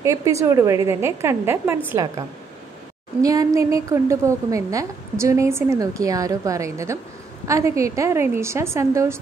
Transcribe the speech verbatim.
Episode വഴി തന്നെ കണ്ട് മനസ്സിലാക്കാം. ഞാൻ നിന്നെ കൊണ്ടുപോകുമെന്ന് ജുനൈസിനെ നോക്കി ആരോ പറയുന്നതും അത് കേട്ട് റെനീഷ സന്തോഷ്